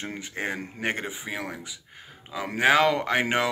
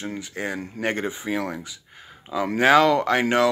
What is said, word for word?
and negative feelings. Um, now I know